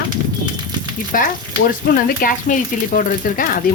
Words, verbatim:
இப்போ ஒரு ஸ்பூன் வந்து காஷ்மீரி சில்லி பவுடர் வச்சுருக்கேன். அதையும்